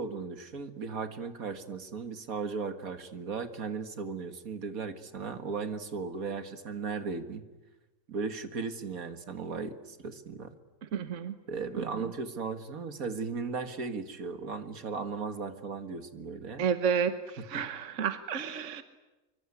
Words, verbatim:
olduğunu düşün. Bir hakimin karşısındasın, bir savcı var karşında, kendini savunuyorsun. Dediler ki sana olay nasıl oldu veya işte sen neredeydin? Böyle şüphelisin yani sen olay sırasında. Hı hı. Ee, Hı böyle hı. anlatıyorsun anlatıyorsun ama mesela zihninden şey geçiyor. Ulan inşallah anlamazlar falan diyorsun böyle. Evet.